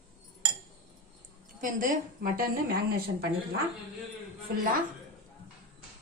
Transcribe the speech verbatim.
இப்போ இந்த mutton marination பண்ணிக்கலாம் ஃபுல்லா.